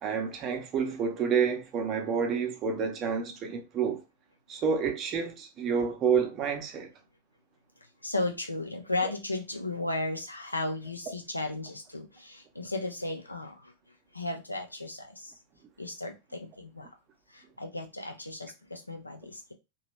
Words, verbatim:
I am thankful for today, for my body, for the chance to improve. So it shifts your whole mindset. So true. You know, gratitude rewires how you see challenges too. Instead of saying, "Oh, I have to exercise," you start thinking, "Wow, I get to exercise because my body is capable."